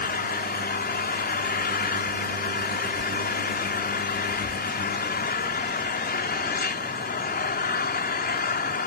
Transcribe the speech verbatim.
(no speech)